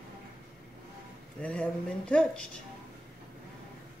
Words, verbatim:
that haven't been touched.